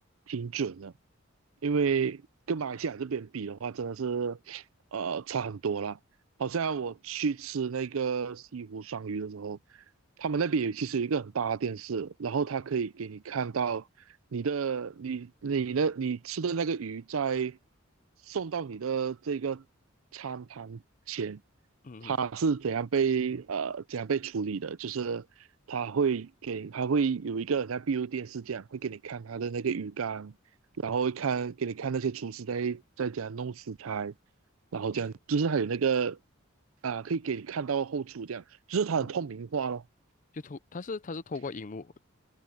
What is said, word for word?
挺准的，因为跟马来西亚这边比的话，真的是呃差很多啦。好像我去吃那个西湖双鱼的时候，他们那边有其实有一个很大的电视，然后它可以给你看到你的你你的你吃的那个鱼在送到你的这个餐盘前，嗯嗯它是怎样被呃怎样被处理的，就是它会给它会有一个像闭路电视这样，会给你看它的那个鱼缸，然后会看给你看那些厨师在在怎样弄食材，然后这样就是它有那个啊可以给你看到后厨这样，就是它很透明化咯。就透，它是它是透过荧幕，